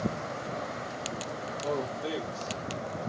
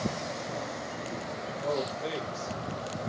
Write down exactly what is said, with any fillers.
Oh, thanks.